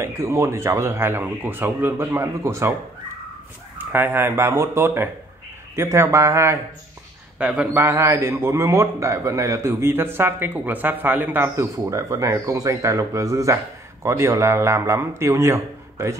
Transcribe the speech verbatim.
Mệnh Cự Môn thì chả bao giờ hài lòng với cuộc sống, luôn bất mãn với cuộc sống. hai hai ba mốt tốt này. Tiếp theo ba hai, đại vận ba hai đến bốn mươi mốt, đại vận này là tử vi thất sát, cái cục là sát phá liêm tam tử phủ. Đại vận này công danh tài lộc là dư giả, có điều là làm lắm tiêu nhiều. Đấy